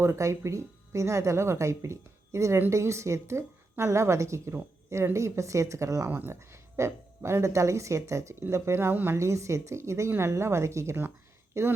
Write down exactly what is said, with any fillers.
ஒரு கைப்பிடி பெருங்காயத்தூள் ஒரு கைப்பிடி இது ரெண்டையும் சேர்த்து நல்லா வதக்கிக்கிறோம். இது ரெண்டையும் இப்போ சேர்த்துக்கிடலாம். வாங்க, இப்போ ரெண்டு தலையும் சேர்த்தாச்சு. இந்த பெருங்காயமும் மல்லியும் சேர்த்து இதையும் நல்லா வதக்கிக்கிடலாம். இதுவும்